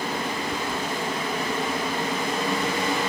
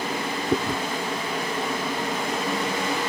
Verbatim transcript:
(no speech)